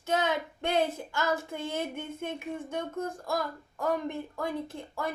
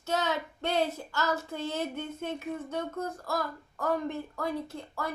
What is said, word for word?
dört, beş, altı, yedi, sekiz, dokuz, on, on bir, on iki, on